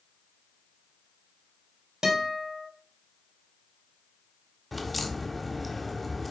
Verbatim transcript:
(no speech)